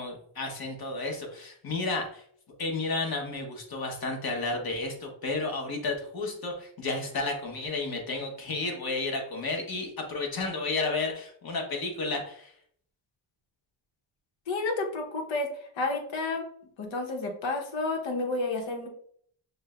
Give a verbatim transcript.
hacen todo eso. Mira, eh, mira, Ana, me gustó bastante hablar de esto, pero ahorita justo ya está la comida y me tengo que ir, voy a ir a comer y aprovechando voy a ir a ver una película. Sí, no te preocupes. Ahorita, pues entonces de paso, también voy a ir a hacer